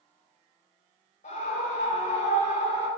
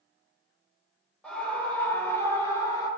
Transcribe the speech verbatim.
(no speech)